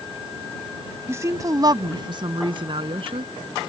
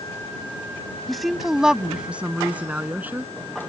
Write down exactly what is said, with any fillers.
You seem to love me for some reason, Alyosha.